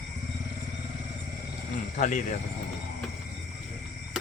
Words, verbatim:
खाली द्या.